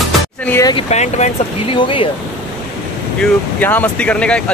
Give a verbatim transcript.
ये है कि पैंट वैंट सब गीली हो गई है, यहाँ मस्ती करने का एक